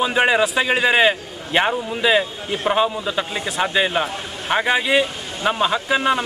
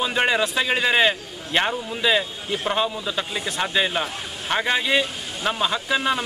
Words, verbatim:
ಒಂದು ವೇಳೆ ರಸ್ತೆಗಿಳಿದರೆ ಯಾರೂ ಮುಂದೆ ಈ ಪ್ರವಾಹ ಮುಂದೆ ತಟ್ಟಲಿಕ್ಕೆ ಸಾಧ್ಯ ಇಲ್ಲ. ಹಾಗಾಗಿ ನಮ್ಮ ಹಕ್ಕನ್ನು